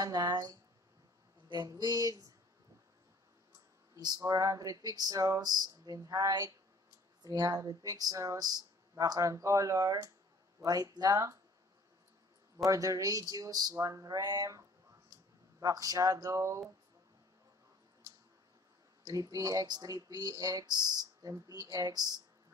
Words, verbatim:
and then width is four hundred pixels, and then height three hundred pixels, background color white lang, border radius one rem, back shadow three P X, three P X, ten P X,